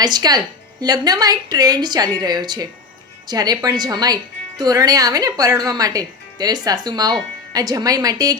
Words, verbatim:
આજકાલ લગ્નમાં એક ટ્રેન્ડ ચાલી રહ્યો છે. જ્યારે પણ જમાઈ તોરણે આવે ને પરણવા માટે, ત્યારે સાસુમાઓ આ જમાઈ માટે એક